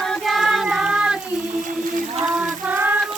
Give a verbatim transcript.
ज्ञानाची भाषा